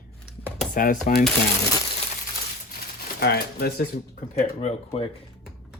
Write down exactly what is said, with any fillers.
Satisfying sound. All right, let's just compare it real quick.